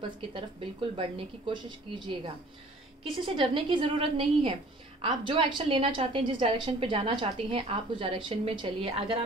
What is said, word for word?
Purpose की तरफ बिल्कुल बढ़ने की कोशिश कीजिएगा। किसी से डरने की ज़रूरत नहीं है। आप जो एक्शन लेना चाहते हैं, जिस डायरेक्शन पे जाना चाहती हैं, आप उस डायरेक्शन में चलिए। अगर आप